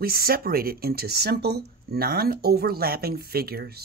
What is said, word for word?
we separate it into simple, non-overlapping figures.